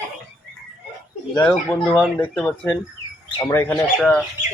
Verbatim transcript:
যাই হোক বন্ধুগণ, দেখতে পাচ্ছেন আমরা এখানে একটা